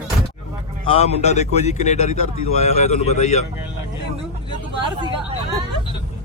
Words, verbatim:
ਆ ਮੁੰਡਾ ਦੇਖੋ ਜੀ ਕੈਨੇਡਾ ਦੀ ਧਰਤੀ ਤੋਂ ਆਇਆ ਹੋਇਆ, ਤੁਹਾਨੂੰ ਪਤਾ ਹੀ ਆ।